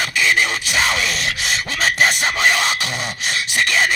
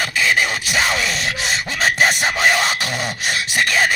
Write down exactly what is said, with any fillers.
lakini uchawi umetesa moyo wako. Sikia